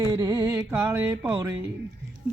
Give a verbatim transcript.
ਤੇਰੇ ਕਾਲੇ ਭੌਰੇ